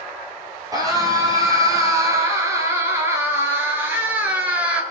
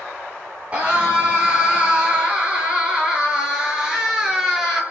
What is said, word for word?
(no speech)